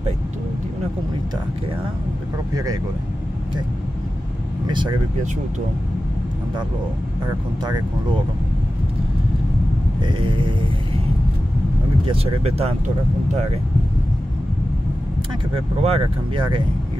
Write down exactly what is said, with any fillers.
Aspetto di una comunità che ha le proprie regole, che a me sarebbe piaciuto andarlo a raccontare con loro, e a me piacerebbe tanto raccontare, anche per provare a cambiare